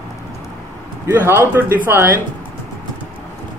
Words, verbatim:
You have to define